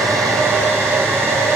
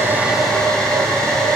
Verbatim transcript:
(no speech)